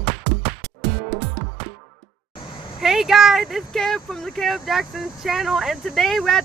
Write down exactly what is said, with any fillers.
Hey guys, it's Kev from the Kev Jackson channel, and today we're at